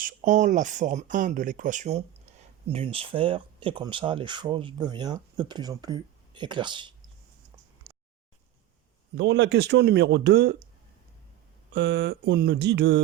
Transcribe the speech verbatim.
en la forme un de l'équation d'une sphère, et comme ça les choses deviennent de plus en plus éclaircies. Dans la question numéro deux, euh, on nous dit de